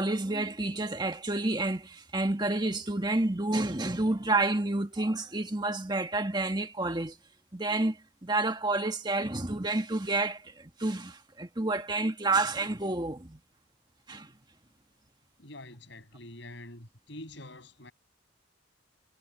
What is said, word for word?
college where teachers actually and encourage students do do try new things is much better than a college. Then the other college tell student to get to to attend class and go. Yeah, exactly. And teachers